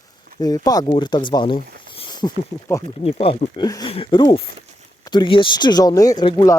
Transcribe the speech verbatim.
pagór tak zwany. Pagór, nie pagór. Rów, który jest strzyżony regularnie.